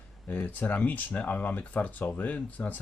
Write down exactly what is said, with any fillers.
ceramiczne, a my mamy kwarcowy. Na